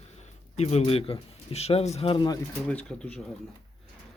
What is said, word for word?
і велика. І шерсть гарна, і криличка дуже гарна.